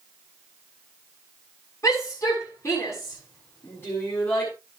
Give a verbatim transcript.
Mister Penis, do you like